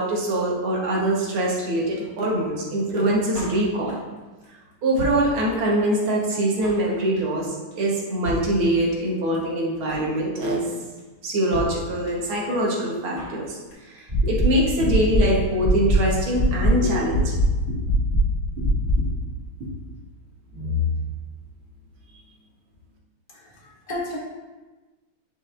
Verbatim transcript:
cortisol or other stress-related hormones influences recall. Overall, I'm convinced that seasonal memory loss is multi-layered, involving environmental, physiological, and psychological factors. It makes the daily life both interesting and challenging. That's right.